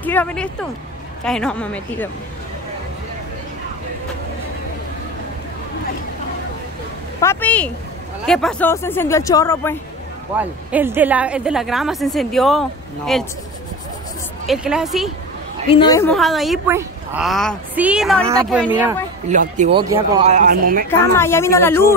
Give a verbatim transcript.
¿Quiero ver esto? Ay, nos hemos metido. Papi, hola. ¿Qué pasó? Se encendió el chorro, pues. ¿Cuál? El de la, el de la grama se encendió. No. El, el que le hace así. Y nos hemos mojado ahí, pues. Ah. Sí, no, ahorita ah, que pues venía, mira, pues. Lo activó ya al momento. Cama, ya vino la luz.